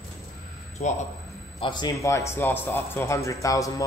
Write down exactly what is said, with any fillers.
So what, I've seen bikes last up to one hundred thousand miles.